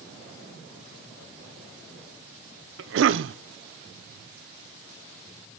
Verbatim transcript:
(no speech)